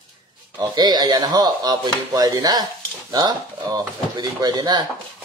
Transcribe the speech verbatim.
Okay, ayan na ho. Oh, pwede pwede na. No? Oh, pwede pwede na.